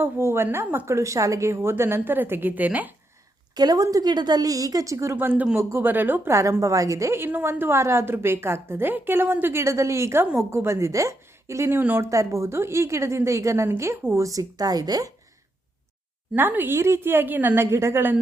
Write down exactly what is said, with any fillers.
ಹೂವನ್ನು ಮಕ್ಕಳು ಶಾಲೆಗೆ ಹೋದ ನಂತರ ತೆಗಿತೇನೆ. ಕೆಲವೊಂದು ಗಿಡದಲ್ಲಿ ಈಗ ಚಿಗುರು ಬಂದು ಮೊಗ್ಗು ಬರಲು ಪ್ರಾರಂಭವಾಗಿದೆ. ಇನ್ನು ಒಂದು ವಾರ ಆದರೂ ಬೇಕಾಗ್ತದೆ. ಕೆಲವೊಂದು ಗಿಡದಲ್ಲಿ ಈಗ ಮೊಗ್ಗು ಬಂದಿದೆ. ಇಲ್ಲಿ ನೀವು ನೋಡ್ತಾ ಇರಬಹುದು, ಈ ಗಿಡದಿಂದ ಈಗ ನನಗೆ ಹೂವು ಸಿಗ್ತಾ ಇದೆ. ನಾನು ಈ ರೀತಿಯಾಗಿ ನನ್ನ ಗಿಡಗಳನ್ನು